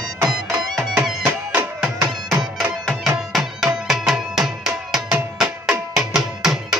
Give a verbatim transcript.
(no speech)